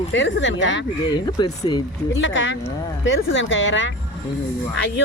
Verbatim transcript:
பெருசுதான்க்கா எங்க பெருசு இல்லக்கா பெருசுதான்க்கா ஏறா ஐயோ